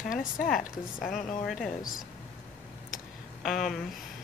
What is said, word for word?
kind of sad because I don't know where it is. Um,